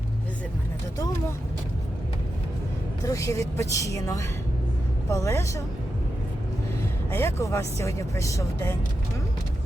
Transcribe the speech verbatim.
Вези мене додому. Трохи відпочину. Полежу. А як у вас сьогодні пройшов день? М?